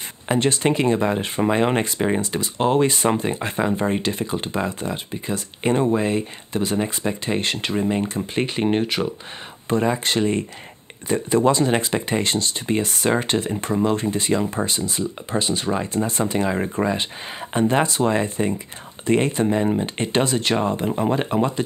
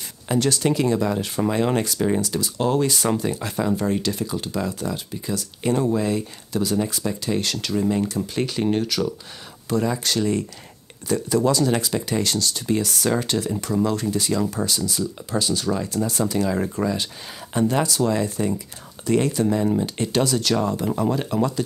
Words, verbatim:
And just thinking about it from my own experience, there was always something I found very difficult about that, because in a way there was an expectation to remain completely neutral, but actually th there wasn't an expectation to be assertive in promoting this young person's person's rights, and that's something I regret. And that's why I think the Eighth Amendment, it does a job, and, and, what, and what the